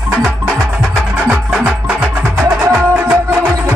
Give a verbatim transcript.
(no speech)